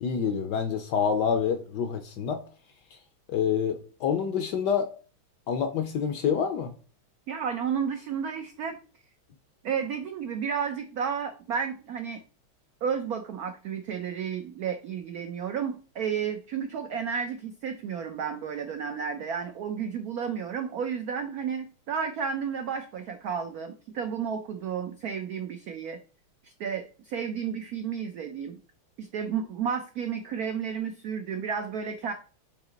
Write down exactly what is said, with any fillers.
iyi geliyor bence sağlığa ve ruh açısından. Ee, onun dışında anlatmak istediğim bir şey var mı? Yani onun dışında işte e, dediğim gibi birazcık daha ben hani öz bakım aktiviteleriyle ilgileniyorum. E, çünkü çok enerjik hissetmiyorum ben böyle dönemlerde. Yani o gücü bulamıyorum. O yüzden hani daha kendimle baş başa kaldığım, kitabımı okuduğum, sevdiğim bir şeyi, işte sevdiğim bir filmi izlediğim, işte maskemi, kremlerimi sürdüğüm, biraz böyle